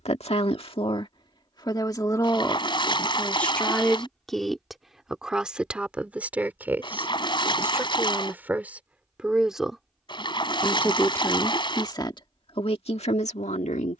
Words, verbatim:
that silent floor, for there was a little balustrade gate across the top of the staircase, instructing on the first perusal. "It will be time," he said, awaking from his wandering